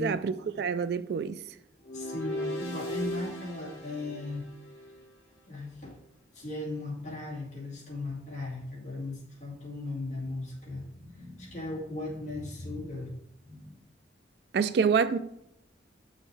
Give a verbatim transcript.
Dá pra escutar ela depois. Sim, muito bom. É naquela. É... ai, que é numa praia, que eles estão na praia, que agora me faltou o nome da música. Acho que é o What Man Sugar. Acho que é What